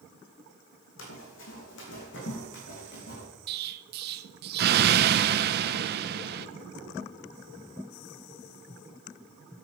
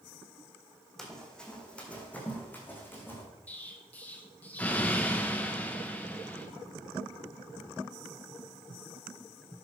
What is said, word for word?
(no speech)